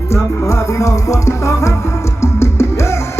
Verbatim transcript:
นำพาพี่น้องกดต่อครับ